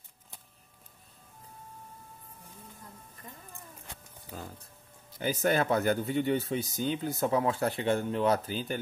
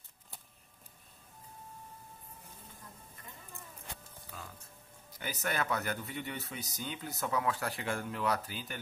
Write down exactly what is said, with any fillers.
Pronto. É isso aí, rapaziada. O vídeo de hoje foi simples, só para mostrar a chegada do meu A trinta.